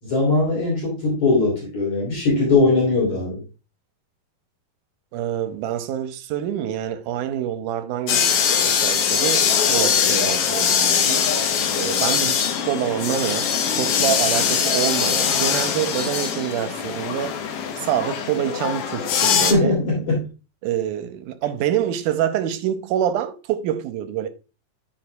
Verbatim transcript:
Zamanı en çok futbolla hatırlıyorum. Yani bir şekilde oynanıyordu abi. Ee, ben sana bir şey söyleyeyim mi? Yani aynı yollardan geçtik özellikle de o açıdan bahsettiğim için. Ee, ben de hiç futbol anlamayan, çokla alakası olmayan, genelde beden eğitimi derslerinde sağda kola içen bir çocuktum böyle. Ee, benim işte zaten içtiğim koladan top yapılıyordu böyle.